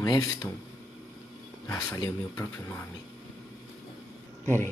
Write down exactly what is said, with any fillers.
Efton? Ah, falei o meu próprio nome. Pera aí.